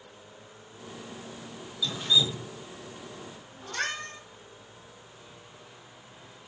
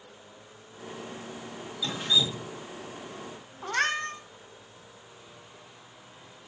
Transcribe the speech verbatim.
(no speech)